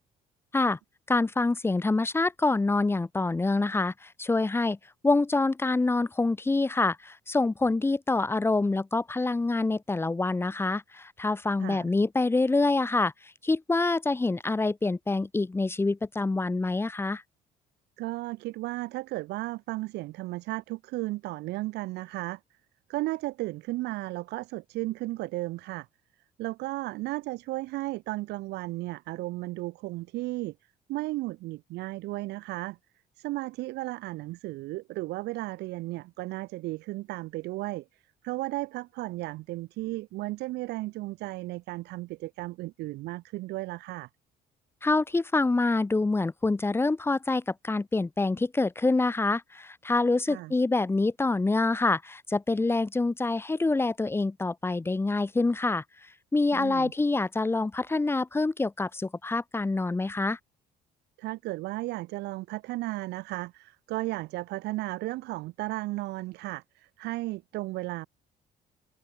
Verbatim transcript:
ค่ะการฟังเสียงธรรมชาติก่อนนอนอย่างต่อเนื่องนะคะช่วยให้วงจรการนอนคงที่ค่ะส่งผลดีต่ออารมณ์แล้วก็พลังงานในแต่ละวันนะคะถ้าฟังแบบค่ะนี้ไปเรื่อยๆอะค่ะคิดว่าจะเห็นอะไรเปลี่ยนแปลงอีกในชีวิตประจำวันไหมอะคะ ก็คิดว่าถ้าเกิดว่าฟังเสียงธรรมชาติทุกคืนต่อเนื่องกันนะคะก็น่าจะตื่นขึ้นมาแล้วก็สดชื่นขึ้นกว่าเดิมค่ะแล้วก็น่าจะช่วยให้ตอนกลางวันเนี่ยอารมณ์มันดูคงที่ไม่หงุดหงิดง่ายด้วยนะคะสมาธิเวลาอ่านหนังสือหรือว่าเวลาเรียนเนี่ยก็น่าจะดีขึ้นตามไปด้วยเพราะว่าได้พักผ่อนอย่างเต็มที่เหมือนจะมีแรงจูงใจในการทำกิจกรรมอื่นๆมากขึ้นด้วยละค่ะเท่าที่ฟังมาดูเหมือนคุณจะเริ่มพอใจกับการเปลี่ยนแปลงที่เกิดขึ้นนะคะ ถ้ารู้สึกดีค่ะ แบบนี้ต่อเนื่องค่ะ จะเป็นแรงจูงใจให้ดูแลตัวเองต่อไปได้ง่ายขึ้นค่ะ มีอือะไรม ที่อยากจะลองพัฒนาเพิ่มเกี่ยวกับสุขภาพการนอนไหมคะ ถ้าเกิดว่าอยากจะลองพัฒนานะคะก็อยากจะพัฒนาเรื่องของตารางนอนค่ะให้ตรงเวลา